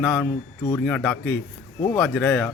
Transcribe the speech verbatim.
ਨਾ ਚੋਰੀਆਂ ਡਾਕੇ ਉਹ ਵੱਜ ਰਹੇ ਆ।